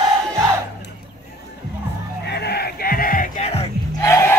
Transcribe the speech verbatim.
Get it, get it, get it.